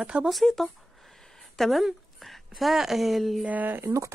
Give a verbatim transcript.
بسيطة. تمام. فالنقطة